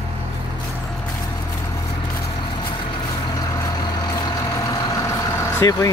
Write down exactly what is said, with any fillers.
See if we can